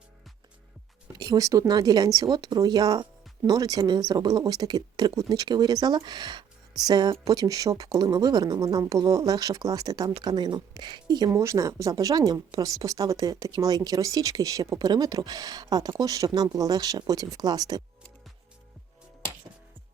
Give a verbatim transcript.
І ось тут на ділянці отвору я ножицями зробила ось такі трикутнички, вирізала. Це потім, щоб, коли ми вивернемо, нам було легше вкласти там тканину. І можна, за бажанням, поставити такі маленькі розсічки ще по периметру, а також, щоб нам було легше потім вкласти.